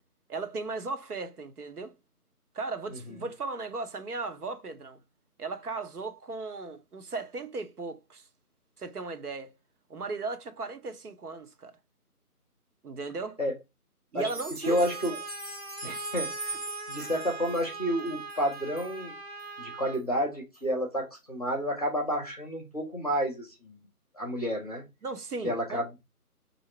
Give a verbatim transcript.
ela tem mais oferta, entendeu? Cara, vou te, vou Uhum. te falar um negócio. A minha avó, Pedrão, ela casou com uns setenta e poucos, pra você ter uma ideia. O marido dela tinha quarenta e cinco anos, cara. Entendeu? É, E ela acho não que tinha. eu acho que eu, de certa forma, acho que o padrão de qualidade que ela está acostumada, ela acaba abaixando um pouco mais, assim, a mulher, né? Não, Que sim. ela acaba.